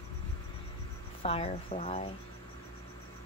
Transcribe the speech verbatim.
Firefly.